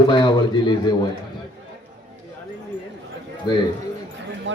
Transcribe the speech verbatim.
વળજી લીધે હોય બે